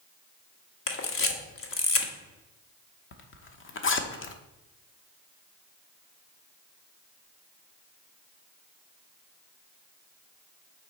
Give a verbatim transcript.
(no speech)